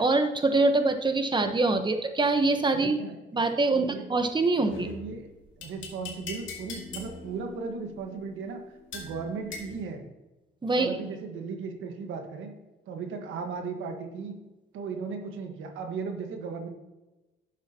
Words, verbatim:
और छोटे-छोटे बच्चों की शादियाँ होती हैं, तो क्या ये सारी बातें उन तक पहुँचती नहीं होंगी? ये रिस्पॉन्सिबल पूरी मतलब पूरा-पूरा जो रिस्पॉन्सिबिलिटी है ना, वो गवर्नमेंट की ही है। और वही। अभी जैसे दिल्ली की स्पेशली बात करें, तो अभी तक आम आदमी पार्टी थी, तो इन्होंने कुछ नहीं किया। अब ये लोग जैसे गवर्नमेंट